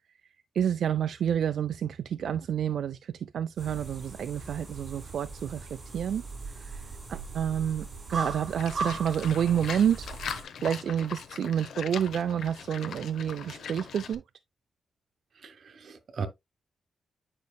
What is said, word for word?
ist es ja noch mal schwieriger, so 'n bisschen Kritik anzunehmen oder sich Kritik anzuhören oder so das eigene Verhalten so sofort zu reflektieren. Ähm, genau, also ha hast du da schon mal so im ruhigen Moment vielleicht irgendwie bist du zu ihm ins Büro gegangen und hast so 'n irgendwie 'n Gespräch gesucht? Äh